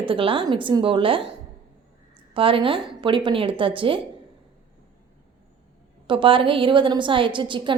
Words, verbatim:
எடுத்துக்கலாம் மிக்சிங் பவுலில். பாருங்கள் பொடி பண்ணி எடுத்தாச்சு. இப்போ பாருங்கள் இருபது நிமிஷம் ஆயிடுச்சு. சிக்கன்